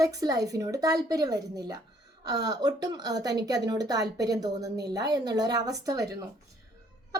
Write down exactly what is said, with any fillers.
Sex ലൈഫിനോട് താല്പര്യം വരുന്നില്ല, ഒട്ടും തനിക്ക് അതിനോട് താല്പര്യം തോന്നുന്നില്ല എന്നുള്ള ഒരു അവസ്ഥ വരുന്നു.